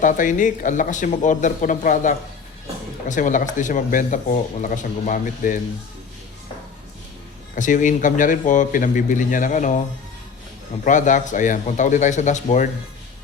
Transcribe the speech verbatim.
Tatay Nick, ang lakas niya mag-order po ng product. Kasi malakas din siya magbenta po, malakas siyang gumamit din. Kasi yung income niya rin po, pinambibili niya ng ano, ng products. Ayan, punta ulit tayo sa dashboard.